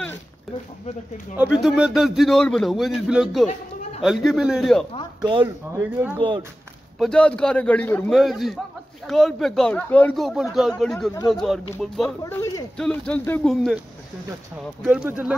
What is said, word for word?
अभी तो मैं दस दिन और बनाऊंगा इस ब्लॉग को। हल्के में ले रहा कार कार पचास कारें खड़ी करूंगा ऐसी कार पे कार कार के ऊपर कार खड़ी करूंगा कार के ऊपर कार। चलो चलते घूमने घर पे चलने।